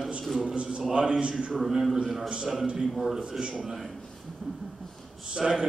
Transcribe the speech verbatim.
School because it's a lot easier to remember than our seventeen word official name. Second,